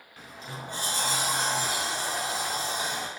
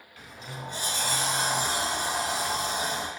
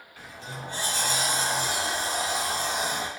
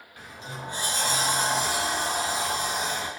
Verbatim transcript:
(no speech)